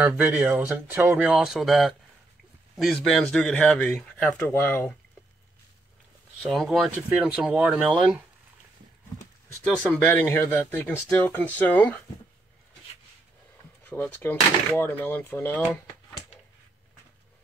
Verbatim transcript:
our videos, and it told me also that these bands do get heavy after a while. So I'm going to feed them some watermelon. There's still some bedding here that they can still consume. So let's give them some watermelon for now.